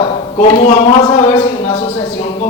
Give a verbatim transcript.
¿Cómo vamos a saber si una asociación